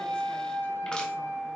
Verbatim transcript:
(no speech)